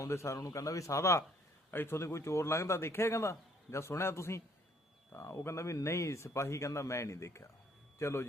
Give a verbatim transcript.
ਆਉਂਦੇ ਸਾਰ ਉਹਨੂੰ ਕਹਿੰਦਾ ਵੀ ਸਾਦਾ ਇੱਥੋਂ ਦੇ ਕੋਈ ਚੋਰ ਲੰਘਦਾ ਦੇਖਿਆ ਕਹਿੰਦਾ ਜਾਂ ਸੁਣਿਆ ਤੁਸੀਂ? ਤਾਂ ਉਹ ਕਹਿੰਦਾ ਵੀ ਨਹੀਂ ਸਿਪਾਹੀ ਕਹਿੰਦਾ ਮੈਂ ਨਹੀਂ ਦੇਖਿਆ। ਚਲੋ ਜੀ।